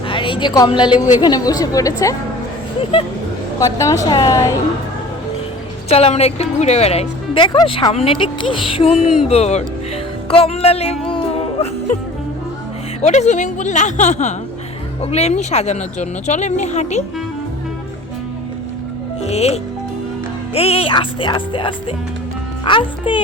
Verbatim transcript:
আর এই যে কমলা লেবু এখানে বসে পড়েছে কর্তামশাই। চল আমরা একটু ঘুরে বেড়াই। দেখো সামনেটা কি সুন্দর কমলা লেবু। ওটা সুইমিং পুল না, ওগুলো এমনি সাজানোর জন্য। চলো এমনি হাঁটি। এই এই আস্তে আস্তে আস্তে আস্তে